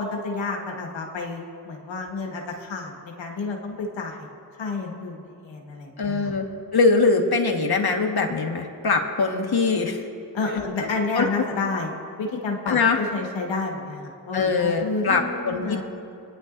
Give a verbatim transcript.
มันก็จะยาก มันอาจจะไป เหมือนว่าเงินอาจจะขาดในการที่เราต้องไปจ่ายค่าอย่างอื่นแทน อะไรอย่างเงี้ย เออ หรือ หรือเป็นอย่างงี้ได้ไหม รูปแบบนี้ได้ไหม ปรับคนที่ เออ ๆ แต่อันเนี้ยน่าจะได้ วิธีการปรับเนาะ ก็ใช้ ใช้ได้เหมือนกันค่ะ เพราะเออ ว่า เออ ปรับคนทที่ ำ